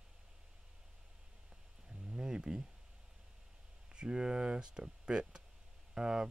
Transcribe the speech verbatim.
and maybe just a bit of